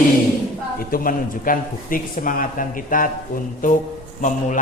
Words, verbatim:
Itu menunjukkan bukti kesemangatan kita untuk memulai